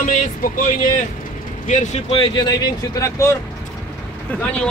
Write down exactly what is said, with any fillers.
Spokojnie, pierwszy pojedzie największy traktor, za nim